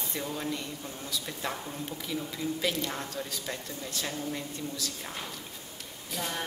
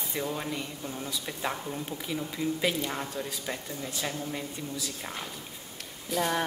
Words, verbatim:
con uno spettacolo un pochino più impegnato rispetto invece ai momenti musicali. La